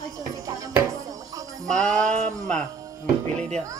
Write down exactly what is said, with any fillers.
Mama. Hmm, pilih dia.